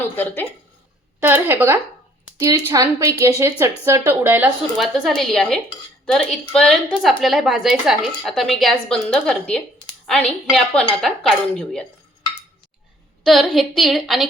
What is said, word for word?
उतरते. तर हे बघा तीळ छानपैकी असे चटचट उडायला सुरुवात झालेली आहे. तर इथपर्यंतच आपल्याला हे भाजायचं आहे. आता मी गॅस बंद करते आणि हे आपण आता काढून घेऊयात. तर हे तीळ आणि